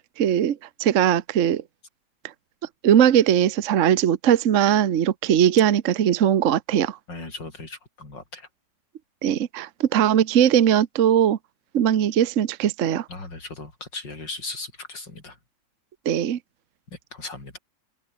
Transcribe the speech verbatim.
그 제가 그 음악에 대해서 잘 알지 못하지만 이렇게 얘기하니까 되게 좋은 것 같아요. 네, 저도 되게 좋았던 것 같아요. 네. 또 다음에 기회 되면 또 음악 얘기했으면 좋겠어요. 아, 네, 저도 같이 이야기할 수 있었으면 좋겠습니다. 네. 네, 감사합니다.